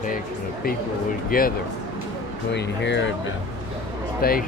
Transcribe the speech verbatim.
The people would gather between here and the station.